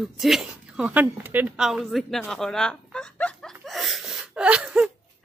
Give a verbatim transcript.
ঢুকছে haunted house in Howrah.